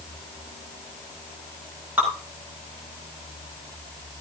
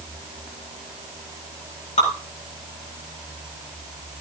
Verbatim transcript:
(no speech)